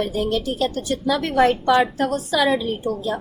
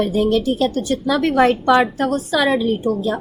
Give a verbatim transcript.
कर देंगे, ठीक है। तो जितना भी व्हाइट पार्ट था वो सारा डिलीट हो गया।